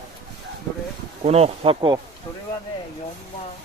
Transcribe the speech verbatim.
この箱。それはね、よんまん。